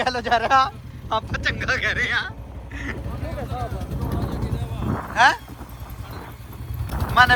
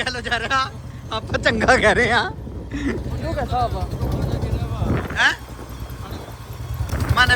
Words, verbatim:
hello ਜਾ ਰਿਹਾ ਆਪਾਂ ਚੰਗਾ ਕਹਿ ਰਹੇ ਆ ਉਹਨੂੰ ਕਹਿੰਦਾ ਆਪਾਂ ਹੈ ਮਨ